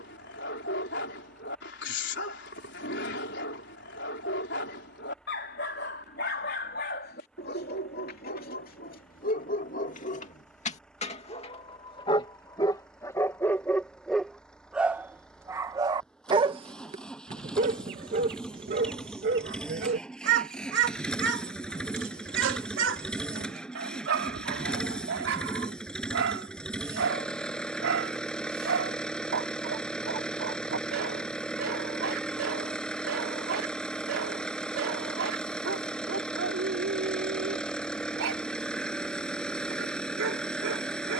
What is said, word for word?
(no speech)